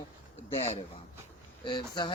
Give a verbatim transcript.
дерева. Взагалі